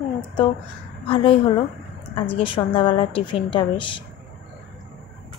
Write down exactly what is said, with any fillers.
তো ভালোই হলো আজকে সন্ধ্যাবেলা টিফিনটা বেশ।